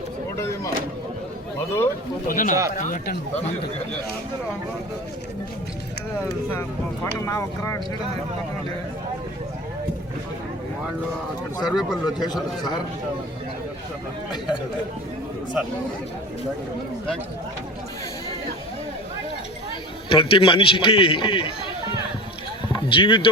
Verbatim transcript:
వాళ్ళు అక్కడ సర్వేపల్లిలో చేశారు సార్. ప్రతి మనిషికి జీవితం